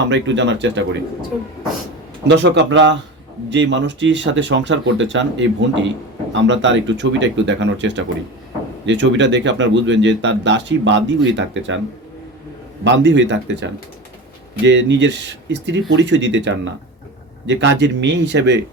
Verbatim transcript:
আমরা একটু জানার চেষ্টা করি। দর্শক, আপনারা যে মানুষটির সাথে সংসার করতে চান এই বোনটি, আমরা তার একটু ছবিটা একটু দেখানোর চেষ্টা করি, যে ছবিটা দেখে আপনারা বুঝবেন যে তার দাসী বাদী হয়ে থাকতে চান, বান্দি হয়ে থাকতে চান, যে নিজের স্ত্রীর পরিচয় দিতে চান না, যে কাজের মেয়ে হিসেবে